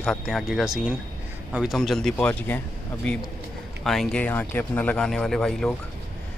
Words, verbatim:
दिखाते हैं आगे का सीन। अभी तो हम जल्दी पहुंच गए, अभी आएंगे यहाँ के अपना लगाने वाले भाई लोग,